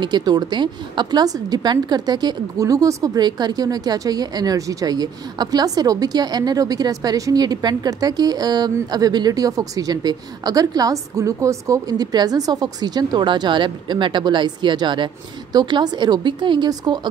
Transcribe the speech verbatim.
के तोड़ते हैं। अब क्लास डिपेंड करता है कि ग्लूकोज को ब्रेक करके उन्हें क्या चाहिए, एनर्जी चाहिए। अब क्लास एरोबिक या एनारोबिक रेस्पिरेशन ये डिपेंड करता है कि अवेलेबिलिटी ऑफ ऑक्सीजन पे। अगर क्लास ग्लूकोज को in the presence of oxygen तोड़ा जा रहा है, मेटाबोलाइज किया जा रहा है, तो क्लास एरोबिक कहेंगे उसको।